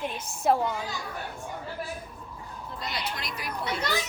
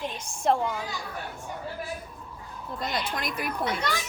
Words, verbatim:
It is so long. So they got twenty-three points.